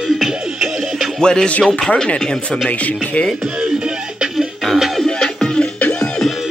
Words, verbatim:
What is your pertinent information, kid? Uh.